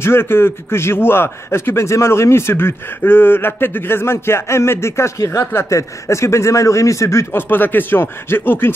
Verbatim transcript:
duel que, que, que Giroud a. Est-ce que Benzema l'aurait mis ce but? Le, La tête de Griezmann qui a un mètre des cages qui rate la tête. Est-ce que Benzema l'aurait mis ce but? On se pose la question. J'ai aucune